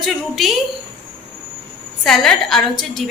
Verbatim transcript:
রুটি স্যালাড আর হচ্ছে ডিম